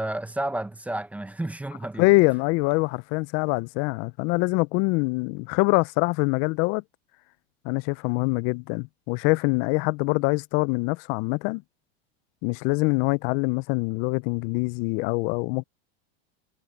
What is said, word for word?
آه، ساعة بعد ساعة كمان مش يوم بعد يوم. حرفيا ايوه ايوه، حرفيا ساعه بعد ساعه. فانا لازم اكون خبره الصراحه في المجال دوت. انا شايفها مهمه جدا، وشايف ان اي حد برضه عايز يطور من نفسه عامه، مش لازم ان هو يتعلم مثلا لغه انجليزي او او ممكن